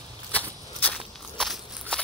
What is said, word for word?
(no speech)